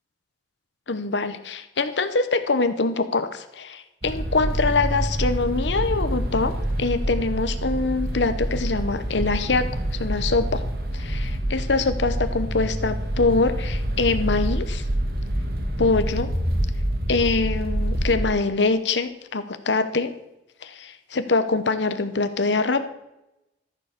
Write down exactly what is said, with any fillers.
Mm, Vale, entonces te comento un poco más. En cuanto a la gastronomía de Bogotá, eh, tenemos un plato que se llama el ajiaco, es una sopa. Esta sopa está compuesta por eh, maíz, pollo, em, crema de leche, aguacate. Se puede acompañar de un plato de arroz.